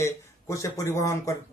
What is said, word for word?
কোষে পরিবহন